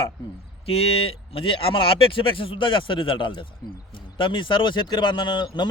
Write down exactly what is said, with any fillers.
की म्हणजे आम्हाला अपेक्षेपेक्षा सुद्धा जास्त रिझल्ट आला त्याचा. तर मी सर्व शेतकरी बांधवांना नम्र